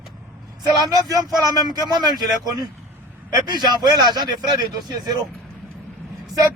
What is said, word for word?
C'est la neuvième fois la même que moi-même je l'ai connu. Et puis j'ai envoyé l'argent des frais de dossier zéro.